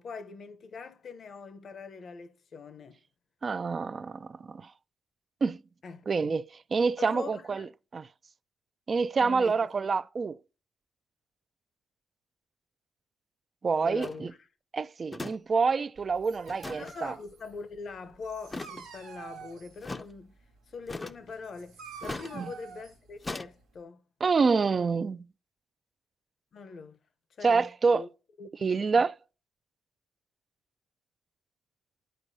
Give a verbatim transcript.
Puoi dimenticartene o imparare la lezione. Ah. Eh. Quindi iniziamo con quel... Eh. Iniziamo non allora con la U. Puoi... Eh sì, in puoi tu la U non l'hai chiesta. No, sta pure là, può, sta là pure, però non... sono le prime parole. La prima potrebbe essere certo. Mm. Allora, certo, certo il...